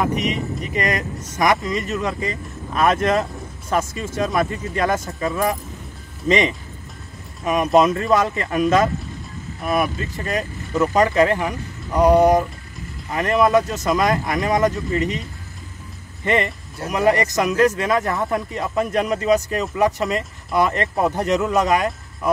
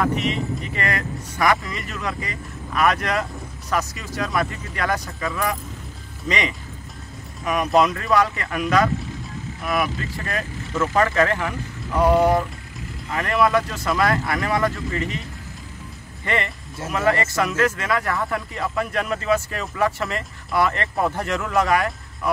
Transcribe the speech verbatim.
माथी जी के साथ मिलजुल करके आज शासकीय उच्चतर माध्यमिक विद्यालय सकर्रा में बाउंड्री वाल के अंदर वृक्ष के रोपण करे हन और आने वाला जो समय आने वाला जो पीढ़ी है वो मतलब एक संदेश देना चाहत हन कि अपन जन्म दिवस के उपलक्ष्य में एक पौधा जरूर लगाए।